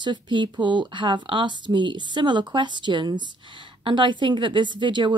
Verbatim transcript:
of people have asked me similar questions, and I think that this video will